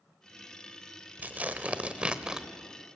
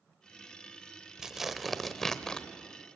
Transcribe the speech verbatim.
(no speech)